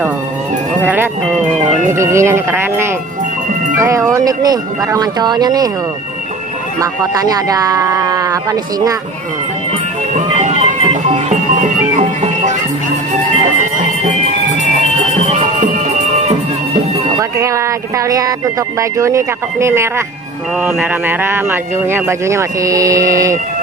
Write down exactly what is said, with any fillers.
Tuh, kita lihat, oh ini giginya nih keren nih. Eh unik nih, barongan cowoknya nih. Oh. Mahkotanya ada apa nih, singa. Oh. Oke lah, kita lihat untuk baju nih cakep nih, merah. Oh merah-merah, bajunya bajunya masih